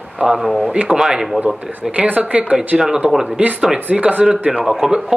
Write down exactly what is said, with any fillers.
あのいっこまえに戻ってですね、検索結果一覧のところでリストに追加するっていうのが個